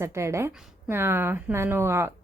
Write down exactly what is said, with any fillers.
Saturday ನಾನು